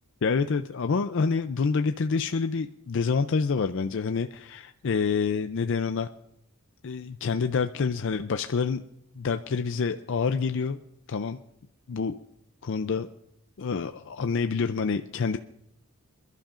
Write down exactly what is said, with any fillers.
Ya evet evet, ama hani bunu da getirdiği şöyle bir dezavantaj da var bence. Hani eee neden ona e, kendi dertlerimiz, hani başkalarının dertleri bize ağır geliyor. Tamam, bu konuda e, anlayabiliyorum, hani kendi